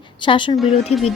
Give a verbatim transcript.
শাসন বিরোধী